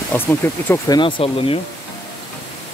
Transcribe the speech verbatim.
Aslında köprü çok fena sallanıyor.